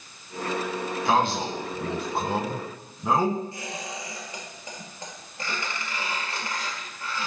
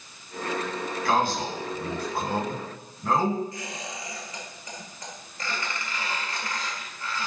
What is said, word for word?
Castle Wolf Cub? No?